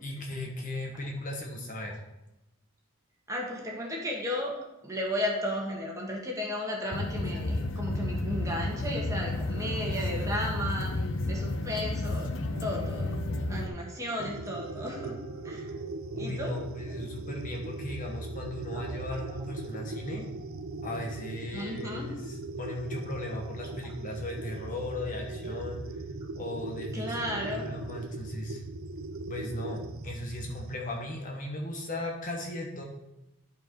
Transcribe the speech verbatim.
¿Y qué, qué películas te gusta ver? Ay, pues te cuento que yo le voy a todo género, con tal que tenga una trama que me, como que me enganche, ya sea de comedia, de drama, de suspenso, todo, todo. Animaciones, todo, todo. ¿Y Uy, tú? no, pues eso es súper bien porque digamos cuando uno va a llevar a una persona al cine, a Ujú. veces pone mucho problema por las películas o de terror o de acción o de ficción Claro. paranormal, entonces, pues no, eso sí es complejo. A mí, a mí me gusta casi de todo.